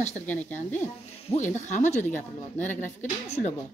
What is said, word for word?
Lashtirgan ekanda. Bu endi hamma joyda gapirilyapti. Neyrografikada shular bor.